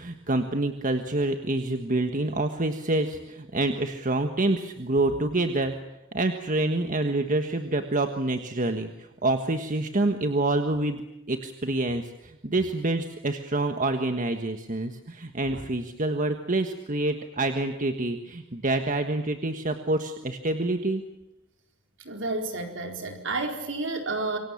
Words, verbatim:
Company culture is built in offices, and strong teams grow together, and training and leadership develop naturally. Office system evolve with experience. This builds strong organizations, and physical workplace create identity. That identity supports stability. Well said, well said. I feel uh,